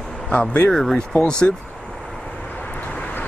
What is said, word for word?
are very responsive.